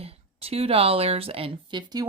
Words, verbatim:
two dollars and fifty-one